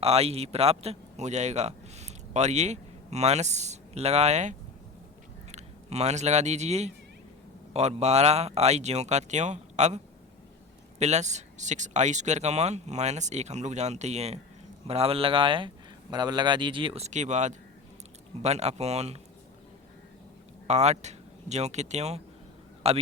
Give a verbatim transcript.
आई ही प्राप्त हो जाएगा। और ये माइनस लगा है, माइनस लगा दीजिए और बारह आई ज्यों का त्यों। अब प्लस सिक्स आई स्क्वायर का मान माइनस एक हम लोग जानते ही हैं, बराबर लगा है, बराबर लगा दीजिए। उसके बाद वन अपॉन आठ ज्यों के त्यों। अब